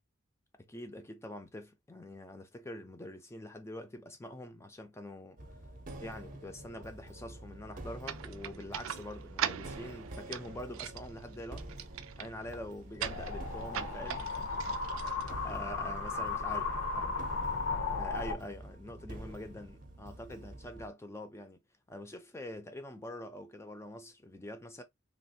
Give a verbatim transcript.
اكيد اكيد طبعا بتفرق. يعني انا افتكر المدرسين لحد دلوقتي باسمائهم عشان كانوا، يعني كنت بستنى بجد حصصهم ان انا احضرها. وبالعكس برضه المدرسين فاكرهم برضه باسمائهم لحد دلوقتي. عين عليا لو بجد قابلتهم، فاهم؟ آه آه مثلا مش عارف. آه ايوه ايوه، النقطه دي مهمه جدا، اعتقد هتشجع الطلاب. يعني انا بشوف آه، تقريبا بره او كده بره مصر فيديوهات مثلا